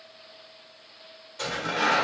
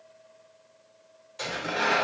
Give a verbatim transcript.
(no speech)